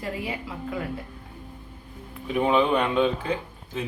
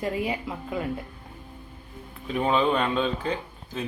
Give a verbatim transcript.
ചെറിയ മക്കളുണ്ട്. കുരുമുളക് വേണ്ടവർക്ക്